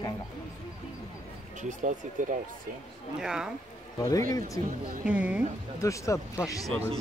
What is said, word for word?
Danke. Čistlaci terrasse? Ja. Var det grymt? Mhm. Du stod fast så det.